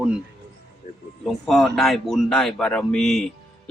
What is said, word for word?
หลวงพ่อได้บุญได้บารมี